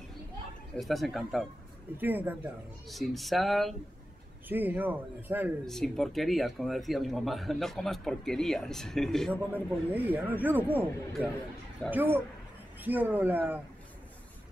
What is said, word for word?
Estás encantado. Estoy encantado. Sin sal. Sí, no, la sal... Sin porquerías, como decía mi mamá. No comas porquerías. No comer porquerías, no, yo no como porquerías. Claro, claro. Yo cierro la,